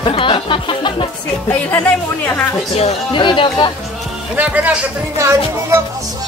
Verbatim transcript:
Si, ay, nanay mo niya ha? Dili daw ka. Anak, anak, katuloy na, halili lang.